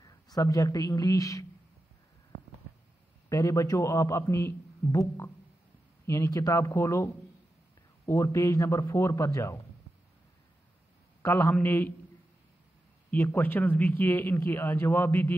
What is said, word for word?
Subject English. प्यारे बच्चों, आप अपनी बुक यानी किताब खोलो और पेज नंबर फोर पर जाओ। कल हमने ये क्वेश्चंस भी किए, इनके जवाब भी दिए।